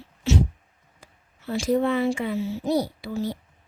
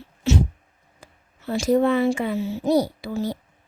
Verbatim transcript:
หาที่ว่างกันนี่ตรงนี้